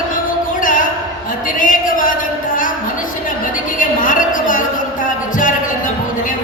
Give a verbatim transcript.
ಕೂಡ ಅತಿರೇಕವಾದಂತಹ ಮನುಷ್ಯನ ಬದುಕಿಗೆ ಮಾರಕವಾದಂತಹ ವಿಚಾರಗಳನ್ನು ಬೋಧನೆ